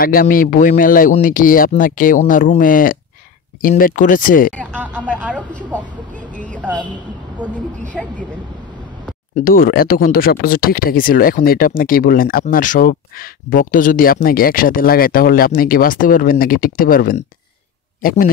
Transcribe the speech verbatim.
আগামী বই মেলায় উনি কি আপনাকে ওনার রুমে ইনভাইট করেছে? আমার আরো কিছু ভক্তকে এই পদ্মিনী টি-শার্ট দিবেন। দূর, এতক্ষণ তো সবকিছু ঠিকঠাকই ছিল, এখন এটা আপনি কি বললেন? আপনার সব ভক্ত যদি আপনাকে একসাথে লাগায় তাহলে আপনি কি বাঁচতে পারবেন নাকি টিকতে পারবেন? এক মিনিট